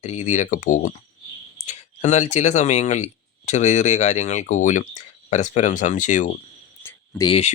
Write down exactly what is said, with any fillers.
രീതിയിലൊക്കെ പോകും. എന്നാൽ ചില സമയങ്ങളിൽ ചെറിയ ചെറിയ കാര്യങ്ങൾക്ക് പോലും പരസ്പരം സംശയവും ദേഷ്യവും